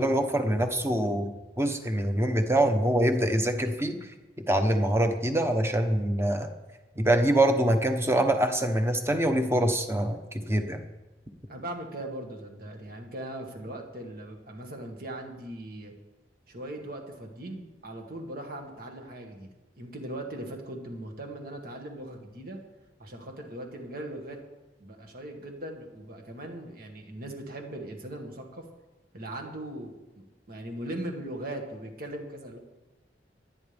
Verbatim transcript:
هو يوفر لنفسه جزء من اليوم بتاعه إن هو يبدأ يذاكر فيه، يتعلم مهارة جديدة علشان آه، يبقى ليه برضه مكان في سوق العمل أحسن من ناس تانية وليه فرص آه، كتير يعني. انا بعمل كده برضه صدقني، يعني كده في الوقت اللي ببقى مثلا في عندي شويه وقت فاضيين على طول بروح أعمل- اتعلم حاجه جديده. يمكن الوقت اللي فات كنت مهتم ان انا اتعلم لغه جديده، عشان خاطر دلوقتي مجال اللغات بقى شيق جدا، وبقى كمان يعني الناس بتحب الانسان المثقف اللي عنده يعني ملم باللغات وبيتكلم كذا لغه.